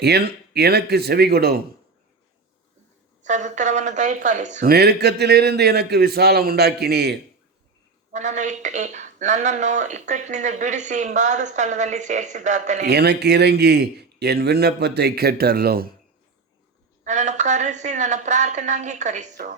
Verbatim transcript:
என் எனக்கு செவி கொடும். நெருக்கத்திலிருந்து எனக்கு விசாலம் உண்டாக்கினீர். ನನ್ನನ್ನು ಇಕ್ಕಟ್ಟಿನಿಂದ ಬಿಡಿಸಿ ಹಿಂಬಾದ ಸ್ಥಳದಲ್ಲಿ ಸೇರಿಸಿದಾತನೇ. எனக்கு இறங்கி என் விண்ணப்பத்தை கேட்டருளும். ನನ್ನನ್ನು ಕರೆಸಿ ನನ್ನ ಪ್ರಾರ್ಥನೆ ಅಂಗೀಕರಿಸು.